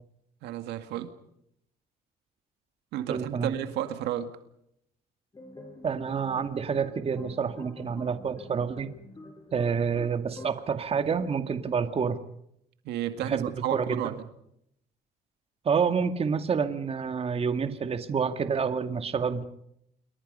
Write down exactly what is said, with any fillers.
انا زي الفل. انت كله بتحب تعمل ايه تمام. في وقت فراغك؟ أنا عندي حاجات كتير بصراحة ممكن أعملها في وقت فراغي. أه بس أكتر حاجة ممكن تبقى الكورة. ايه، بتحجز مع بحب اصحابك الكورة كوره ولا جدا. ايه؟ اه ممكن مثلا آه، يومين في الأسبوع كده أول ما الشباب